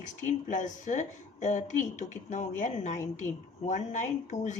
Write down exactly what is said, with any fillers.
sixteen plus three तो कितना हो गया नाइनटीन, वन नाइन टू